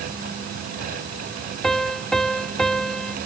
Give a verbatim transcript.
(no speech)